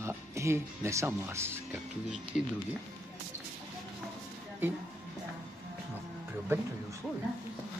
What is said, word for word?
I ne samo vas, както виждате и други. И при обектови условия